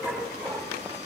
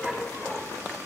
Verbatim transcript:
(no speech)